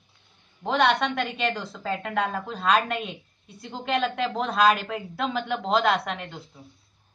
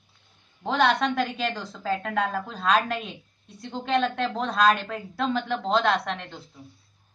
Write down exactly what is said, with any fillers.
बहुत आसान तरीके है दोस्तों पैटर्न डालना, कुछ हार्ड नहीं है। किसी को क्या लगता है बहुत हार्ड है, पर एकदम मतलब बहुत आसान है दोस्तों।